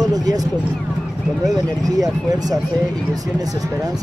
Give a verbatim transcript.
Todos los días con, con nueva energía, fuerza, fe, ilusiones, esperanza.